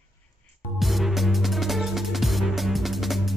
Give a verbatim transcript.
(no speech)